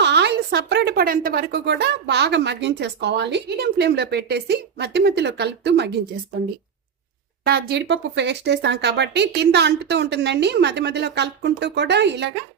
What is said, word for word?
Oil separate పడేంత వరకు కూడా బాగా మగ్గించేసుకోవాలి. మీడియం ఫ్లేమ్లో పెట్టేసి మధ్య మధ్యలో కలుపుతూ మగ్గించేసుకోండి. జీడిపప్పు పేస్ట్ వేస్తాం కాబట్టి కింద అంటుతూ ఉంటుందండి. మధ్య మధ్యలో కలుపుకుంటూ కూడా ఇలాగా